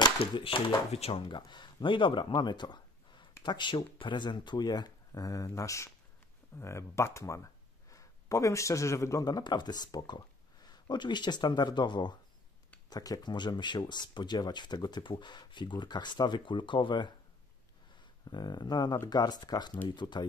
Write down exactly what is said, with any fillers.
kiedy się je wyciąga. No i dobra, mamy to. Tak się prezentuje nasz Batman. Powiem szczerze, że wygląda naprawdę spoko. Oczywiście standardowo, tak jak możemy się spodziewać w tego typu figurkach, stawy kulkowe na nadgarstkach, no i tutaj